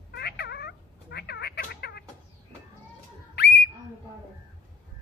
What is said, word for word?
(no speech)